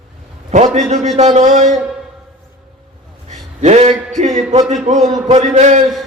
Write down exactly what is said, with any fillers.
প্রতিযোগিতা নয়, যে একটি প্রতিকূল পরিবেশ